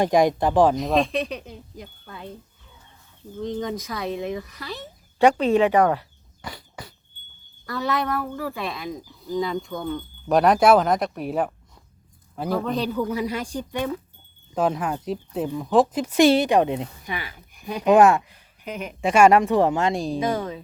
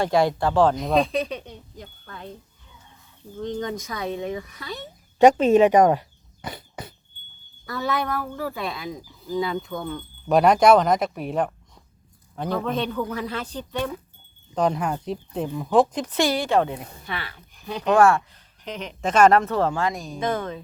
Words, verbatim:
ใจตาบอดนี่ว่าอยากไปมีเงินใส่เลยให้จักปีแล้วเจ้าเลยเอาไล่มาดูแต่อันน้ำท่วมบ่นะเจ้านะจักปีแล้วอันนี้พอเห็นหุงหันห้าสิบเต็มตอนห้าสิบเต็มหกสิบสี่เจ้าเดี๋ยวนี้เพราะว่าแต่ข้าน้ำท่วมมานี่